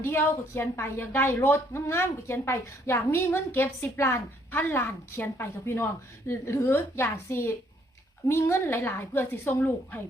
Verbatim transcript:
เดียวก็เขียนไปอยากได้รถงามๆก็เขียนไปอยากมีเงินเก็บสิบล้านพันล้านเขียนไปกับพี่น้องหรืออยากสิมีเงินหลายๆเพื่อสิส่งลูกให้